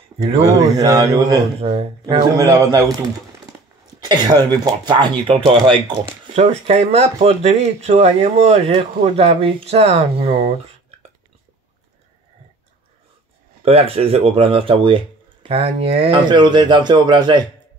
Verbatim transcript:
Illuze, illuze. Musimy nawet na YouTube. Czekaj, żeby pani to to ręko. Coś tutaj ma podrycu, a nie może chuda wyciągnąć. To jak się obraz nastawuje? Ta nie. Tam się tutaj, tam się obrazę.